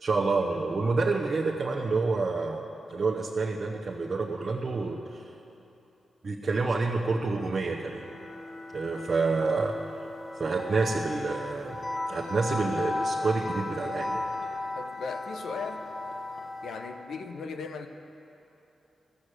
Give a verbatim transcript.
إن شاء الله. والمدرب اللي جاي ده كمان اللي هو اللي هو الاسباني ده اللي كان بيدرب اورلاندو بيتكلموا عليه ان كورته هجوميه كمان. ف فهتناسب ال... هتناسب السكواد الجديد بتاع الاهلي. طب بقى في سؤال يعني بيجي في دماغي دايما